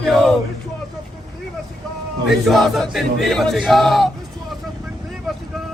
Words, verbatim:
വിശ്വാസത്തിൽ ദീപശിഖ വിശ്വാസത്തിൽ ദീപശിഖ